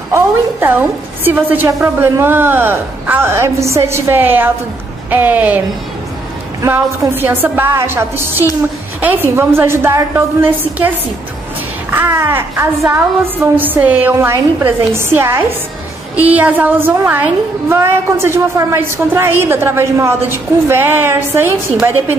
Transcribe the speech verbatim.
Ou então, se você tiver problema, se você tiver auto, é, uma autoconfiança baixa, autoestima, enfim, vamos ajudar todo nesse quesito. A, as aulas vão ser online, presenciais, e as aulas online vão acontecer de uma forma mais descontraída, através de uma roda de conversa, enfim, vai depender